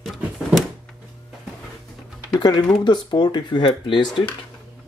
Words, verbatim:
You can remove the sport if you have placed it.